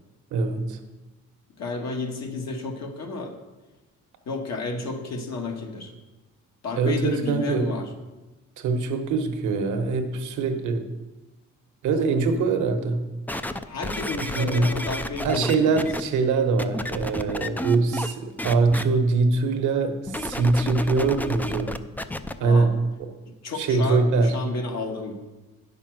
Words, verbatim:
Evet. Galiba yedi sekizde çok yok ama yok ya, en çok kesin Anakin'dir. Darth Evet evet Vader'ı bilmeyen mi kanka. var? Tabii çok gözüküyor ya. Hep sürekli. Evet en çok o herhalde. Herkesin hoşuna gider ama Darth Ha Vader şeyler şeyler de var. Ee, bu s- R iki D iki ile C üç P O muydu? Aynen. aa, çok şu Şey an şu droidler. an beni aldın.